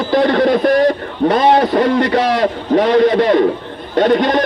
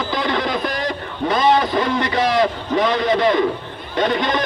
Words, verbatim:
তৈরি করেছে মা চন্দিকা নাওরিয়া দল।